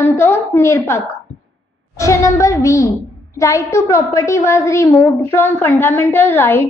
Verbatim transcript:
तो निरपक. Question number B. Right to property was removed from fundamental right